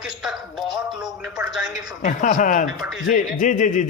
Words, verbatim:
इक्कीस तक बहुत लोग निपट जाएंगे, फिफ्टी परसेंट निपट ही जाएंगे। जी जी जी जी